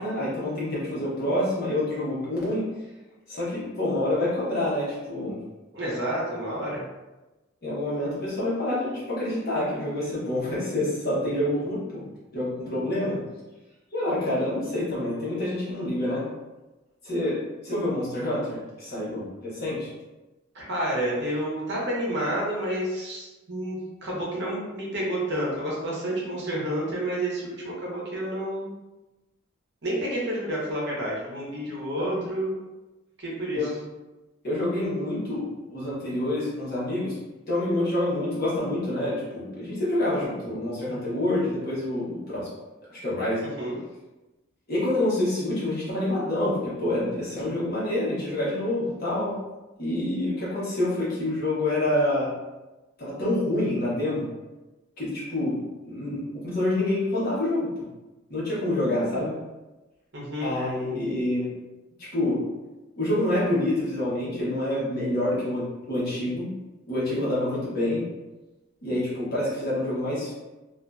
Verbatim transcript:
Ah, então não tem tempo de fazer o próximo, aí outro jogo ruim. Só que, pô, uma hora vai cobrar, né? Tipo, Exato, uma hora. em algum momento a pessoa vai parar de, tipo, acreditar que o jogo vai ser bom, vai ser só tem jogo ruim, pô, jogo com problema. Sei lá, cara, eu não sei também. Tem muita gente que não liga, né? Você, você ouviu Monster Hunter, que saiu recente? Cara, eu tava animado, mas hum, acabou que não me pegou tanto. Eu gosto bastante de Monster Hunter, mas esse último acabou que eu não nem peguei pra jogar, pra falar a verdade. Um vídeo ou Então, outro, fiquei por eu, isso. eu joguei muito os anteriores com os amigos. Tem um amigo meu que joga muito, gosta muito, né? Tipo, a gente sempre jogava junto. O Monster Hunter World, depois o, o próximo. Acho que é o Rise, né? Uhum. E aí quando lançou esse último, a gente tava animadão, porque, pô, esse é um jogo maneiro, a gente ia jogar de novo e tal. E o que aconteceu foi que o jogo era. Tava tão ruim na demo, que, tipo, hum, o computador de ninguém rodava o jogo, pô. Não tinha como jogar, sabe? Uhum. Aí, tipo, o jogo não é bonito visualmente, ele não é melhor do que o, an- o antigo. O antigo rodava muito bem. E aí, tipo, parece que fizeram um jogo mais